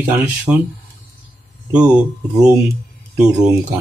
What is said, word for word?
connection to room to room connection.